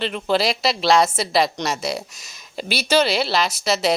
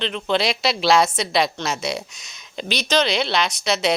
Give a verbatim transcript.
উপরে একটা গ্লাসের ঢাকনা দেয়। ভিতরে লাশটা দেখ